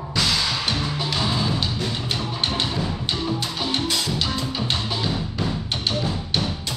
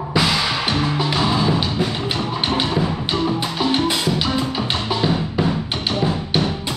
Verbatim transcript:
(no speech)